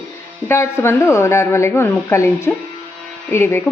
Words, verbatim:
Dots ಬಂದು ನಾರ್ಮಲಾಗಿ ಒಂದು ಮುಕ್ಕಾಲು ಇಂಚು ಹಿಡಿಬೇಕು.